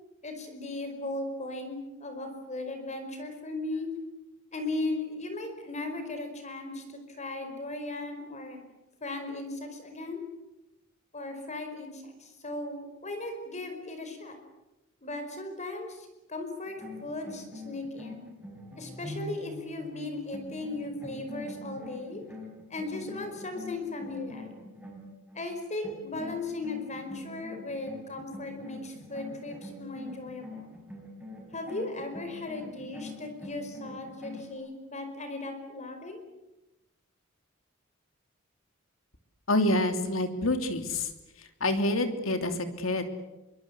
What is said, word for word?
It's the whole point of a food adventure for me. I mean, you might never get a chance to try durian or fried insects again, or fried insects, so why not give it a shot? But sometimes comfort foods sneak in, especially if you've been eating new flavors all day and just want something familiar. I think balancing adventure with comfort makes food trips more enjoyable. Have you ever had a dish that you thought you'd hate but ended up loving? Oh, yes, like blue cheese. I hated it as a kid,